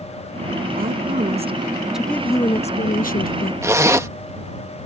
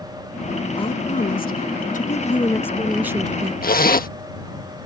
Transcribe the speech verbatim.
I paused, to give you an explanation to get